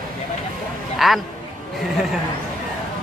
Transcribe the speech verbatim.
Ăn.